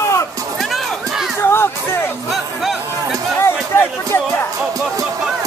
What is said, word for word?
Get your hooks in! Hey, Jay, forget that!